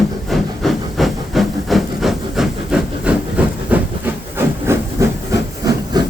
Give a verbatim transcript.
(no speech)